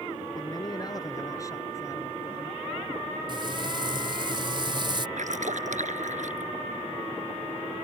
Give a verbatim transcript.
And many an elephant got shot with that old gun.